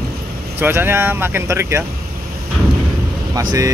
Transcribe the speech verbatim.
Cuacanya makin terik ya, masih